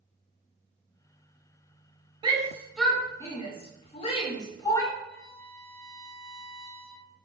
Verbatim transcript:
Mister Penis, please point.